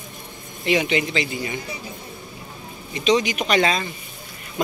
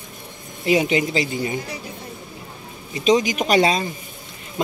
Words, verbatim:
Ayun, twenty-five din yan. Ito, dito ka lang.